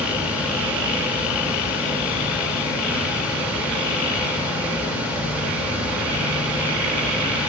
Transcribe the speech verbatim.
(no speech)